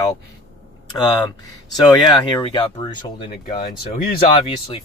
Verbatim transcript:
Um, so yeah, here we got Bruce holding a gun. So he's obviously